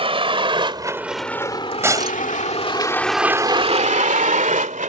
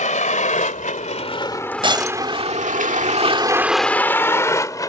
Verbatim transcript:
(no speech)